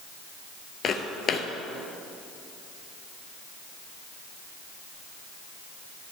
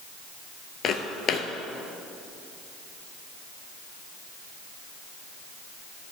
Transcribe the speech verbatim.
(no speech)